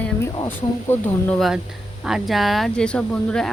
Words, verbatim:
আমি অসংখ্য ধন্যবাদ। আর যারা যেসব বন্ধুরা